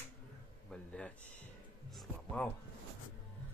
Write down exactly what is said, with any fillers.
Блять, сломал.